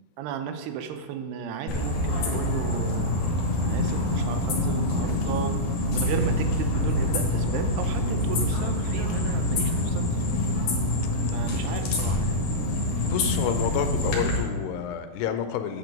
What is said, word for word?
أنا عن نفسي باشوف إن عادي ممكن تقول له أنا آسف مش هاعرف أنزل النهارده من غير ما تكتب بدون إبداء أسباب، أو حتى تقول له السبب فيه إن أنا ما ليش فرصة. فمش عارف بصراحة يعني. بص، هو الموضوع بيبقى برضه ليه علاقة بال